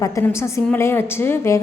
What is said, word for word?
பத்து நிமிஷம் சிம்மிலே வச்சு வேக